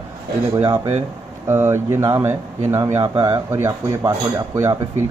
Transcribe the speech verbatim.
ये देखो यहाँ पे आ, ये नाम है, ये नाम यहाँ पे आया और ये आपको ये पासवर्ड आपको यहाँ पे फिल